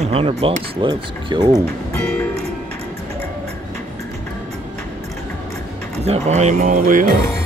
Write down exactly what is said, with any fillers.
one hundred bucks, let's go. Is that volume all the way up?